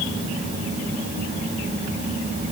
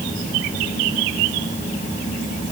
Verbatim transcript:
(no speech)